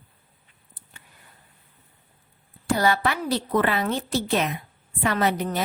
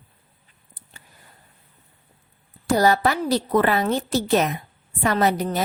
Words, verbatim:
delapan dikurangi tiga sama dengan